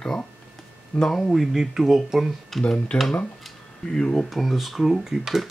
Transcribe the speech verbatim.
Now we need to open the antenna. You open the screw, keep it